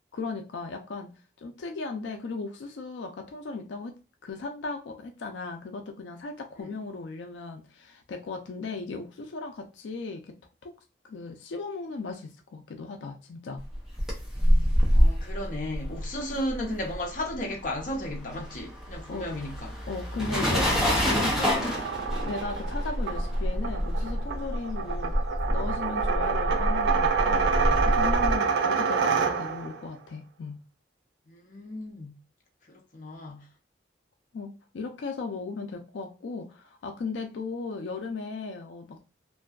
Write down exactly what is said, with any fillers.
그러니까 약간 좀 특이한데, 그리고 옥수수 아까 통조림 있다고 했, 그 산다고 했잖아. 그것도 그냥 살짝 응. 고명으로 올려면 될 것 같은데, 이게 옥수수랑 같이 이렇게 톡톡 그 씹어 먹는 맛이 있을 것 같기도 하다, 진짜. 어, 그러네. 옥수수는 근데 뭔가 사도 되겠고 안 사도 되겠다. 맞지? 그냥 어, 고명이니까. 어, 근데 이게 내가 그 찾아본 레시피에는 옥수수 통조림 뭐 넣으시면 좋아요라고 하는 게 있고, 그냥 넣어도 되고 안 넣어도 되고 올 것 같아. 응. 음, 그렇구나. 어, 이렇게 해서 먹으면 될 것 같고, 아, 근데 또 여름에 어, 막